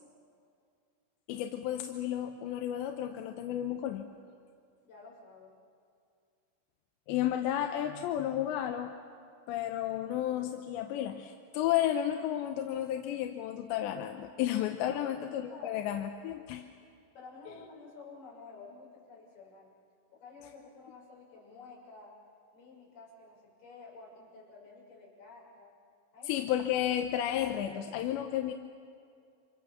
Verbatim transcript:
y que tú puedes subirlo uno arriba de otro aunque no tenga el mismo color. Ya lo sabes. Y en verdad es chulo jugarlo, pero uno se quilla pila. Tú en el único momento que uno se quilla es cuando tú estás ganando. Y lamentablemente tú no puedes ganar siempre. Pero a mí me gusta mucho uno nuevo, es muy tradicional. Porque hay unos que se ponen a hacer de que muecas, mímicas, que no sé qué, o a intercambiar y que de cartas. Hay Sí, unos que son porque trae retos. Hay uno que vi